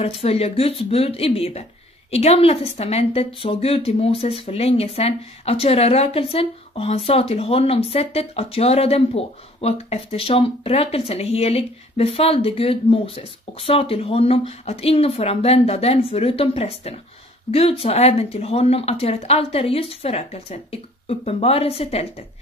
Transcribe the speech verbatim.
för att följa Guds bud i Bibeln. I Gamla testamentet sa Gud till Moses för länge sedan att göra rökelsen, och han sa till honom sättet att göra den på. Och eftersom rökelsen är helig befallde Gud Moses och sa till honom att ingen får använda den förutom prästerna. Gud sa även till honom att göra ett altare just för rökelsen i uppenbarelsetältet.